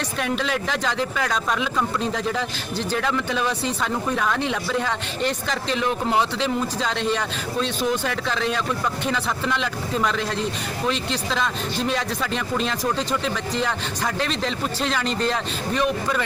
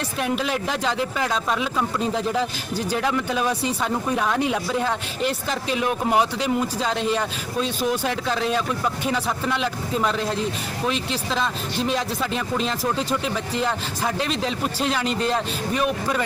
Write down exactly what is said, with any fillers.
Scandal ਐਡਾ ਜ਼ਿਆਦਾ ਭੈੜਾ ਪਰਲ ਕੰਪਨੀ ਦਾ ਜਿਹੜਾ ਜਿਹੜਾ ਮਤਲਬ ਅਸੀਂ ਸਾਨੂੰ ਕੋਈ ਰਾਹ ਨਹੀਂ ਲੱਭ ਰਿਹਾ। ਇਸ ਕਰਕੇ ਲੋਕ ਮੌਤ ਦੇ ਮੂੰਹ 'ਚ ਜਾ ਰਹੇ ਆ, ਕੋਈ ਸੁਸਾਈਡ ਕਰ ਰਹੇ ਆ, ਕੋਈ ਪੱਖੇ ਨਾਲ ਸੱਤ ਨਾਲ ਲਟਕ ਕੇ ਮਰ ਰਿਹਾ ਜੀ, ਕੋਈ ਕਿਸ ਤਰ੍ਹਾਂ ਜਿਵੇਂ ਅੱਜ ਸਾਡੀਆਂ ਕੁੜੀਆਂ ਛੋਟੇ ਛੋਟੇ ਬੱਚੇ ਆ, ਸਾਡੇ ਵੀ ਦਿਲ ਪੁੱਛੇ ਜਾਣੀ ਦੇ ਆ ਵੀ ਉਹ ਉੱਪਰ